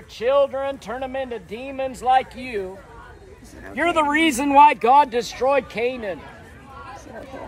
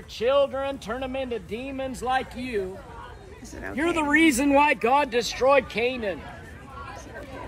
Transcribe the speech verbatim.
Children, turn them into demons like you. Okay? You're the reason why God destroyed Canaan.